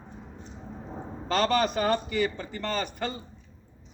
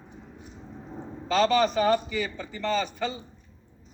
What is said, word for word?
बाबा साहब के प्रतिमा स्थल